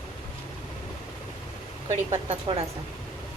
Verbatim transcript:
कढीपत्ता थोडासा,